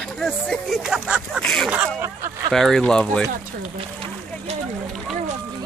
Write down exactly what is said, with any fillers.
Very lovely. That's not true, but anyway.